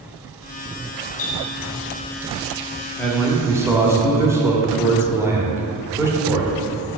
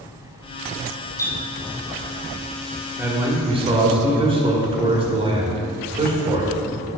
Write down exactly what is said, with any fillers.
At length he saw a smooth slope towards the land. Good sport.